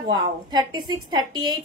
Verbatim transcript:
Wow, thirty-six, thirty-eight,